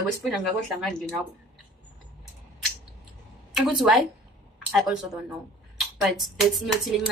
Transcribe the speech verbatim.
Wesifunda ngakohlangani ke ngakho. Ukuthi why? I also don't know. But that's not